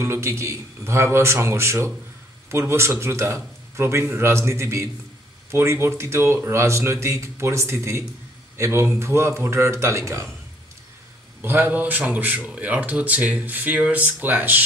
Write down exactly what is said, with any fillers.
এগুলো কি কি? ভয়াবহ সংঘর্ষ, পূর্ব শত্রুতা, প্রবীণ রাজনীতিবিদ, পরিবর্তিত রাজনৈতিক পরিস্থিতি এবং ভুয়া ভোটার তালিকা। ভয়াবহ সংঘর্ষ এর অর্থ হচ্ছে ফিয়ার্স ক্ল্যাশ।